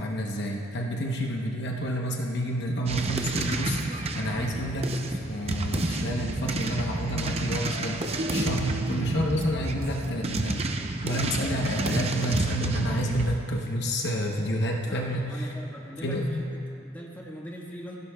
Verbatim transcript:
عامله ازاي؟ هل بتمشي بالفيديوهات ولا مثلا بيجي من الاول خالص بص انا عايز منك خلال الفتره اللي انا هقعدها معاك اللي هو كل شهر مثلا عايز منك تلاتين ولا تسالني على اعلانات ولا تسالني ان انا عايز منك فلوس فيديوهات. فاهم؟ ده الفرق ما بين الفريلانس